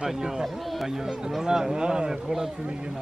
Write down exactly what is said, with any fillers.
año, año, no la, no la mejor a tu niña.